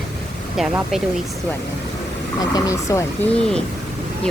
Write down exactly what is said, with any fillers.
เดี๋ยวเราไปดูอีกส่วนนึงมันจะมีส่วนที่